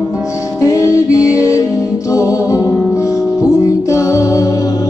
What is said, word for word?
el viento punta